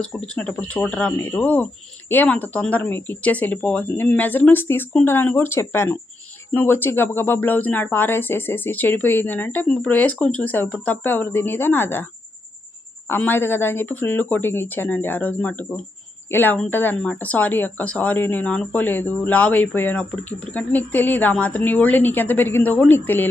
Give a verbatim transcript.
కుట్టించుకునేటప్పుడు చూడరా మీరు, ఏమంత తొందర మీకు ఇచ్చేసి వెళ్ళిపోవాల్సింది. నేను మెజర్మెంట్స్ తీసుకుంటానని కూడా చెప్పాను. నువ్వు వచ్చి గబగబా బ్లౌజ్ నాడు పారేసేసేసి చెడిపోయింది అని అంటే ఇప్పుడు వేసుకొని చూసావు, ఇప్పుడు తప్ప ఎవరిది, నీదా నాదా? అమ్మాయిది కదా అని చెప్పి ఫుల్ కోటింగ్ ఇచ్చానండి ఆ రోజు మటుకు. ఇలా ఉంటుంది అనమాట. సారీ అక్క, సారీ, నేను అనుకోలేదు, లావ్ అయిపోయాను అప్పటికి ఇప్పటికంటే. నీకు తెలియదు ఆ మాత్రం, నీ ఒళ్ళే నీకు ఎంత పెరిగిందో కూడా నీకు తెలియదు.